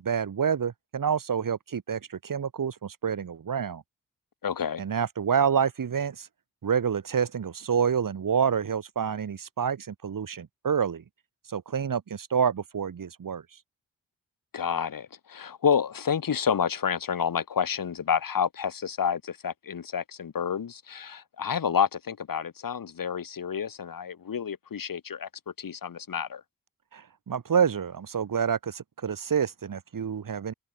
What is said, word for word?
Bad weather can also help keep extra chemicals from spreading around. Okay. And after wildlife events, regular testing of soil and water helps find any spikes in pollution early, so cleanup can start before it gets worse. Got it. Well, thank you so much for answering all my questions about how pesticides affect insects and birds. I have a lot to think about. It sounds very serious, and I really appreciate your expertise on this matter. My pleasure. I'm so glad I could, s- could assist. And if you have any